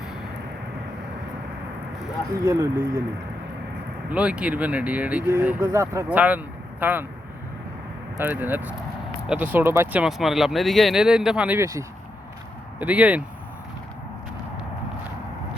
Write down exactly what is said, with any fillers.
ইয়ে লই লই ইয়ে লই লই কিরবেন এডি এডি যাত্রা কর ছাড়েন ছাড়েন ছাড়ি দেন এত ছোট বাচ্চা মাছ মারিল আপনি এদিকে এনে রে ইন্দা পানি বেশি এদিকে